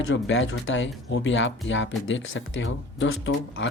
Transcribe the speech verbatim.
जो बैच होता है वो भी आप यहाँ पे देख सकते हो दोस्तों।